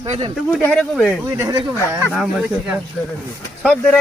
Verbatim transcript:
তুই বুড়ি হারে কবে তুই হারে কবে নাম আছে সব ধরে